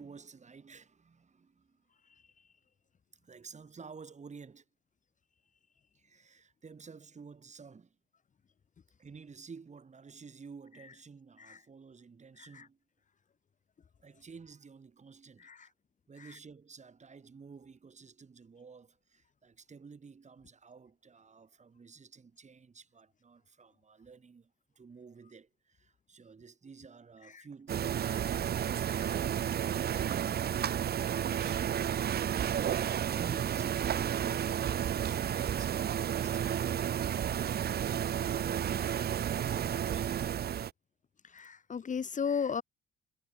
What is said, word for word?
towards the light. Like sunflowers orient themselves towards the sun. You need to seek what nourishes you. Attention uh, follows intention. Like change is the only constant. Weather shifts, uh, tides move, ecosystems evolve. Like stability comes out uh, from resisting change, but not from uh, learning to move with it. So this these are a few things that I would like to say about weather. It's a fantastic topic. Okay, so